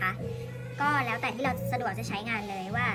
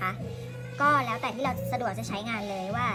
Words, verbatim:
ก็แล้วแต่ที่เราสะดวกจะใช้งานเลยว่า